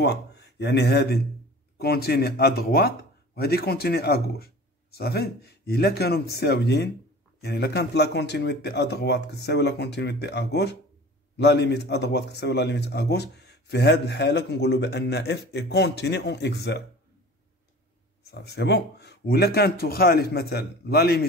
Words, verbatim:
يعني هذه كونتيني ادغواط وهذه كونتيني اغوش صافي. الا كانوا متساويين يعني الا كانت لا كونتينيتي ادغواط كتساوي لا كونتينيتي اغوش، لا ليميت ادغواط كتساوي لا ليميت اغوش، في هذه الحاله كنقولوا بان اف اي كونتيني اون اكس زيرو صافي سي بون. ولا كانت تخالف مثلا لا ليميت